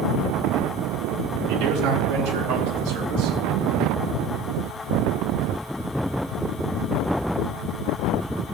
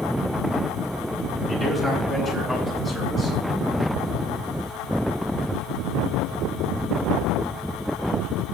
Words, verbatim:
You do is have to venture out to the surface.